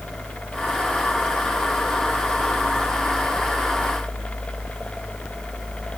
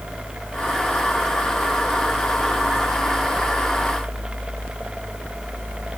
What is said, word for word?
(no speech)